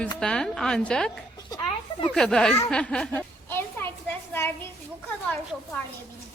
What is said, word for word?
O yüzden ancak arkadaşlar, bu kadar. Evet arkadaşlar, biz bu kadar toparlayabildik.